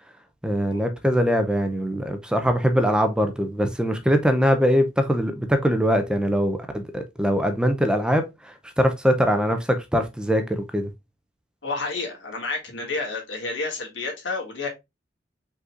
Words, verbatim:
آه، لعبت كذا لعبة يعني، وال- بصراحة بحب الألعاب برضو، بس مشكلتها إنها بقى إيه، بتاخد ال... بتاكل الوقت يعني. لو أد... لو أدمنت الألعاب مش هتعرف تسيطر على نفسك، مش هتعرف تذاكر وكده. هو حقيقة أنا معاك إن ليها هي ليها سلبياتها وليها